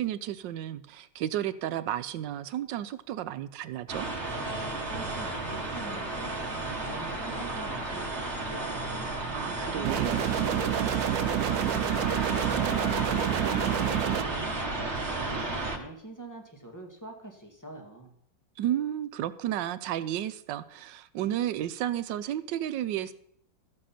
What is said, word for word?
있는 채소는 계절에 따라 맛이나 성장 속도가 많이 달라져? 아, 그래. 는 신선한 채소를 수확할 수 있어요. 음, 그렇구나. 잘 이해했어. 오늘 일상에서 생태계를 위해